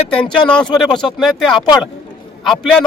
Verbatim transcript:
त्यांच्या नॉर्म्समध्ये बसत नाही, ते आपण आपल्या